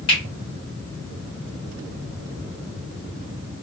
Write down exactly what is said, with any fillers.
(no speech)